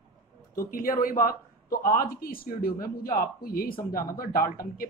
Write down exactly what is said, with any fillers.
तो क्लियर हुई बात। तो आज की इस वीडियो में मुझे आपको यही समझाना था डाल्टन के